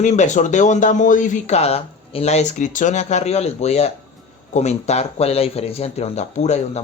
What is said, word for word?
Un inversor de onda modificada, en la descripción acá arriba les voy a comentar cuál es la diferencia entre onda pura y onda